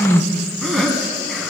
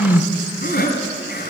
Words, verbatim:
(no speech)